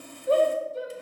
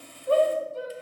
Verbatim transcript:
(no speech)